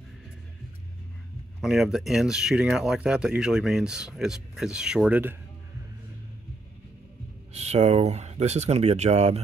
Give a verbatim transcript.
When you have the ends shooting out like that, that usually means it's, it's shorted. So this is going to be a job